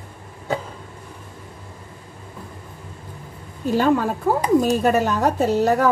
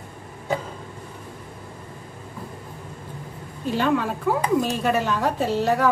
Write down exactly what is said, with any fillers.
ఇలా మనకు మీగడలాగా తెల్లగా